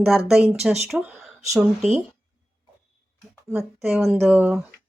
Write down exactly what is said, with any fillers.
ಒಂದು ಅರ್ಧ ಇಂಚಷ್ಟು ಶುಂಠಿ ಮತ್ತು ಒಂದು